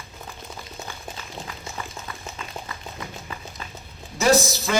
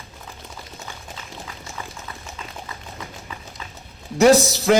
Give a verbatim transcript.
This friend